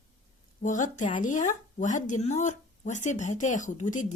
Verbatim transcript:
وغطي عليها وهدي النار وسيبها تاخد وتدي